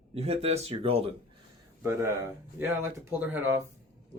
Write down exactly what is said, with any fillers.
You hit this, you're golden. But uh, yeah, I like to pull their head off,